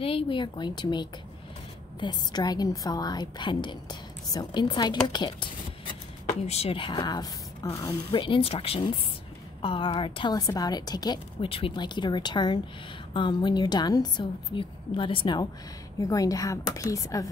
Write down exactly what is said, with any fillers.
Today we are going to make this dragonfly pendant. So inside your kit you should have um, written instructions or tell us about it ticket, which we'd like you to return um, when you're done, so you let us know. You're going to have a piece of